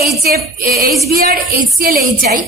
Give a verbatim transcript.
H F H B R H C L H I